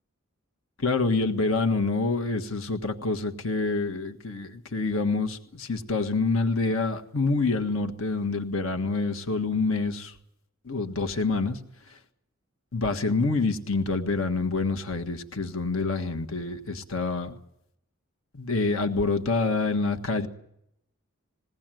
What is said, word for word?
Claro, y el verano, ¿no? Esa es otra cosa que, que, que, digamos, si estás en una aldea muy al norte, donde el verano es solo un mes o dos semanas, va a ser muy distinto al verano en Buenos Aires, que es donde la gente está eh, alborotada en la calle